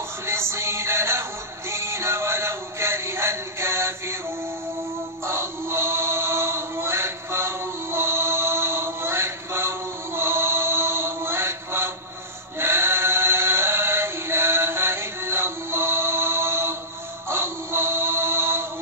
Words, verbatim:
مخلصين له الدين ولو كره الكافرون. الله أكبر الله أكبر الله أكبر لا إله إلا الله. الله